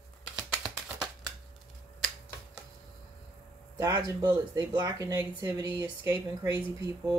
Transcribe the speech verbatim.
Dodging bullets. They blocking negativity, escaping crazy people.